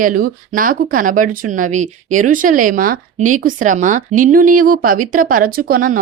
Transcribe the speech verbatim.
నాకు కనబడుచున్నవి. యెరూషలేమా, నీకు శ్రమ, నిన్ను నీవు పవిత్రపరచుకొన